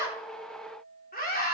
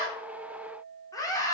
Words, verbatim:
(no speech)